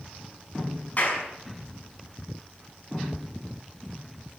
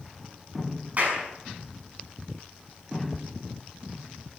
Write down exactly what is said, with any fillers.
(no speech)